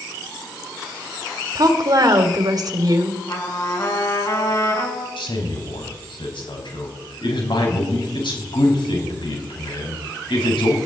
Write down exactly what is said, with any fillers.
Talk loud, the rest of you. "Say no more," said Sancho. "It is my belief it's a good thing to be in command. If it's only